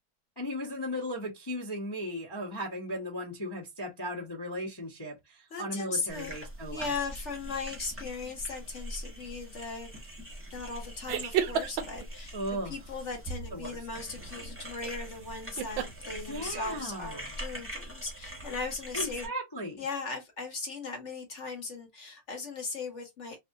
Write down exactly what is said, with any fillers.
And he was in the middle of accusing me of having been the one to have stepped out of the relationship That on a tends military to base, no yeah, less. from my experience, that tends to be the not all the time, of course, but the Ugh, people that tend to the be the worst. most accusatory are the ones that they themselves Yeah. are doing things. And I was gonna say Exactly. yeah, I've I've seen that many times, and I was gonna say with my